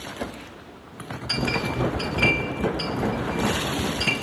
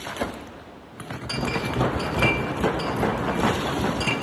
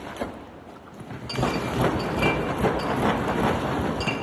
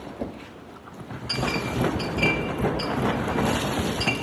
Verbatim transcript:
(no speech)